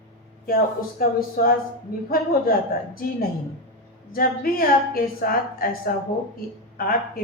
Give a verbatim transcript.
क्या उसका विश्वास विफल हो जाता? जी नहीं। जब भी आपके साथ ऐसा हो कि आपके